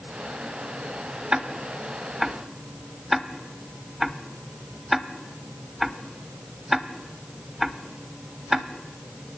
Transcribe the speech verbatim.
(no speech)